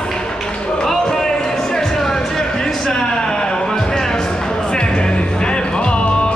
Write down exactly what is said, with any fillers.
OK， 谢谢我们这些评审，我们 next second level。